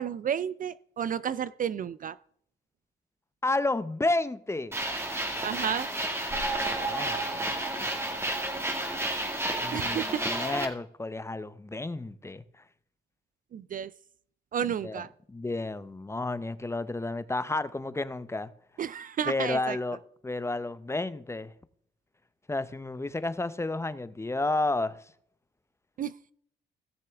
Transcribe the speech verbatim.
los veinte o no casarte nunca? A los veinte. Ajá. Miércoles, a los veinte. Yes. O nunca. De, demonios, que la otra también está hard, como que nunca. Pero a, lo, pero a los veinte. O sea, si me hubiese casado hace dos años, Dios.